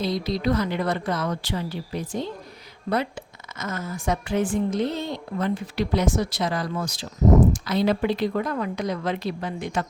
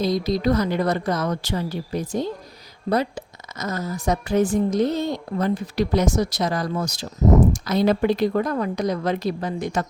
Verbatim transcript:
Eighty to hundred వరకు రావచ్చు అని చెప్పేసి, but surprisingly one fifty plus వచ్చారు ఆల్మోస్ట్. అయినప్పటికీ కూడా వంటలు ఎవ్వరికి ఇబ్బంది తక్కువ